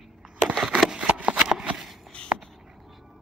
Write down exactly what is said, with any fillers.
(no speech)